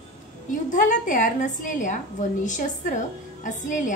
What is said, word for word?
युद्धाला तयार नसलेल्या व निशस्त्र असलेल्या